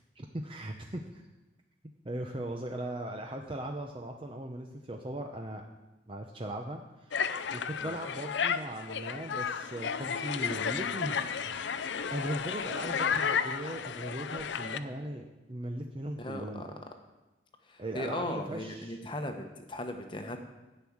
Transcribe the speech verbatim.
ايوه فاهم قصدك. انا انا حاولت العبها صراحه اول ما نزلت، يعتبر انا ما عرفتش العبها. وكنت بلعب بابجي نوعا ما، بس بابجي ملتني. اغلبيه الالعاب اغلبيتها كلها يعني مليت منهم كلهم. آه، هي الالعاب اللي ما اه هي هي فيهاش. اتحلبت اتحلبت يعني.